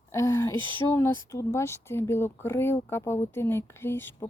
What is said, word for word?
І що в нас тут, бачите, білокрилка, павутинний кліщ,